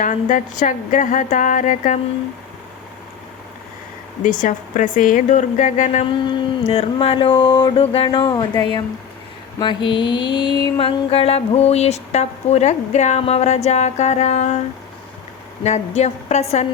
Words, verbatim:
చాందక్షగ్రహతారకం దిశః ప్రసేదుర్గగనం నిర్మలోడుగణోదయం మహీమంగళభూయిష్టపురగ్రామవ్రజాకరా నద్యః Prasanna